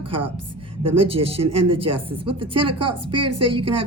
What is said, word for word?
Cups, the Magician, and the Justice. With the Ten of Cups, Spirit said you can have